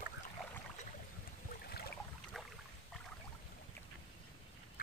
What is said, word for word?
(no speech)